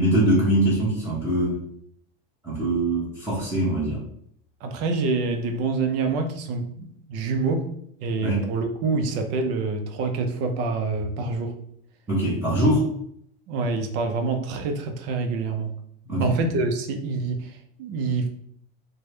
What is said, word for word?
méthodes de communication qui sont un peu un peu forcées, on va dire. Après, j'ai des bons amis à moi qui sont jumeaux et Ouais. pour le coup, ils s'appellent euh, trois, quatre fois par, euh, par jour. OK, par jour? Ouais, ils se parlent vraiment très, très, très régulièrement. Bah, en OK. fait, euh, c'est, ils, ils